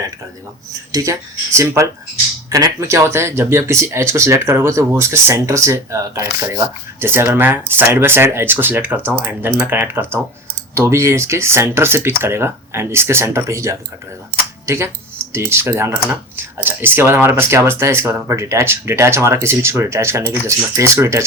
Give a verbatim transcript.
Connect कर देगा। ठीक है, सिंपल। कनेक्ट में क्या होता है, जब भी आप किसी एज को सिलेक्ट करोगे तो वो उसके सेंटर से कनेक्ट करेगा। जैसे अगर मैं साइड बाय साइड एज को सिलेक्ट करता हूँ एंड देन मैं कनेक्ट करता हूँ तो भी ये इसके सेंटर से पिक करेगा एंड इसके सेंटर पे ही जाके कट रहेगा। ठीक है, तो ये चीज़ का ध्यान रखना। अच्छा, इसके बाद हमारे पास क्या बचता है, इसके बाद हमारे पास डिटैच। डिटैच हमारा किसी भी चीज़ को डिटैच करने के, जैसे मैं फेस को डिटैच